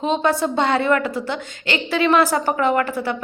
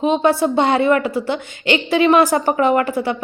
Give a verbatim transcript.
खूप असं भारी वाटत होतं. एक तरी मासा पकडावा वाटत होता.